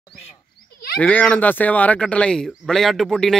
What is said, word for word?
விவேகானந்தா சேவா அறக்கட்டளை விளையாட்டுப் போட்டியினை